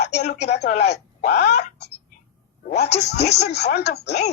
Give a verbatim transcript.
They're looking at her like, what? What is this in front of me?